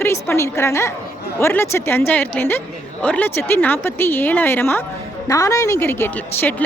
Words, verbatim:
Increase பண்ணியிருக்கிறாங்க. ஒரு லட்சத்தி அஞ்சாயிரத்துலேருந்து ஒரு லட்சத்தி நாற்பத்தி ஏழாயிரமா நாராயணகிரி கேட்டில் ஷெட்டில்